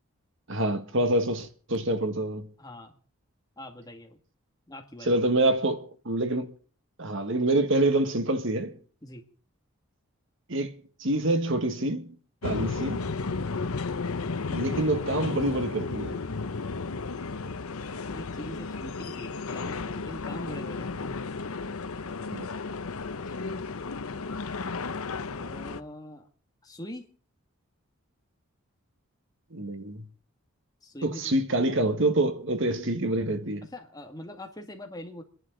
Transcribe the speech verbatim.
हाँ, थोड़ा-सा इसमें सोचना पड़ता था। हाँ, आप बताइए आपकी चलो बारी। तो मैं आपको लेकिन हाँ, लेकिन मेरी पहली एकदम सिंपल सी है। जी। एक चीज़ है छोटी-सी, काली-सी, लेकिन वो काम बड़ी-बड़ी करती है। एक चीज़ है छोटी-सी, काली-सी लेकिन काम बड़े-बड़े करती है। अ, सुई? नहीं, सुई तो भी सुई काली कहाँ होती है? वो तो वो तो स्टील की बनी रहती है। अच्छा, अ, मतलब आप फिर से एक बार पहेली बोल